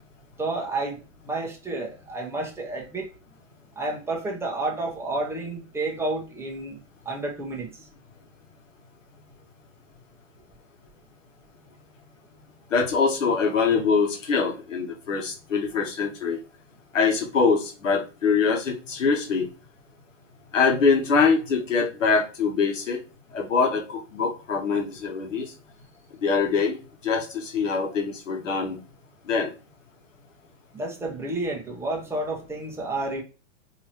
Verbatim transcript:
Though I must I must admit I am perfect the art of ordering takeout in under two minutes. That's also a valuable skill in the first twenty-first century, I suppose. But curiosity, seriously, I've been trying to get back to basic. I bought a cookbook from nineteen seventies the other day just to see how things were done then. That's the brilliant. What sort of things are it?